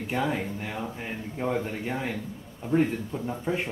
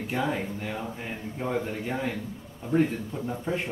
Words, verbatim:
again now and go over that again. I really didn't put enough pressure on.